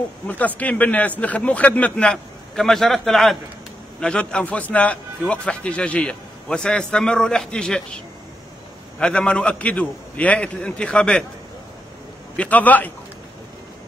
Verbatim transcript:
ملتصقين بالناس، نخدموا خدمتنا كما جرت العادة، نجد أنفسنا في وقفة احتجاجية وسيستمر الاحتجاج. هذا ما نؤكده لهيئة الانتخابات بقضائكم